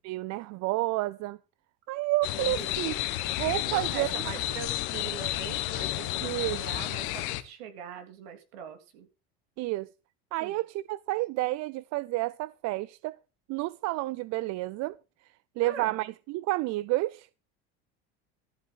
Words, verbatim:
meio nervosa. Aí eu falei assim, vou fazer. É, tá mais tranquila, né? Depois que Isso, chegar, mais só com os chegados mais próximos. isso. Aí eu tive essa ideia de fazer essa festa no salão de beleza, levar Ah, mais cinco amigas.